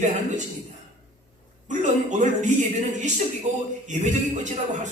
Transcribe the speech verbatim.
예배하는 것입니다. 물론 오늘 우리 예배는 일시적이고 예배적인 것이라고 할 수